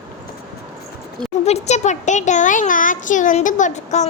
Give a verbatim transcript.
பிடிச்ச பொட்டேட்டோவை எங்கள் ஆச்சி வந்து போட்டிருக்காங்க.